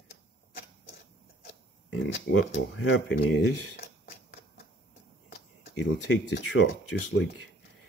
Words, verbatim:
And what will happen is it'll take the chalk, just like